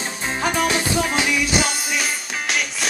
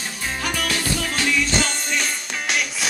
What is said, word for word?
I know that someone needs something.